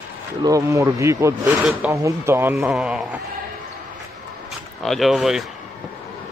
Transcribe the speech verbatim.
चलो मुर्गी को दे देता हूँ दाना। आ जाओ भाई।